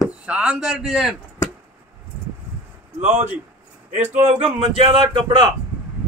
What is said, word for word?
शानदार डिजाइन। लो जी, इस तो आऊगा मंजिया का कपड़ा।